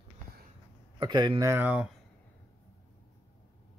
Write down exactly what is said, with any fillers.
Okay, now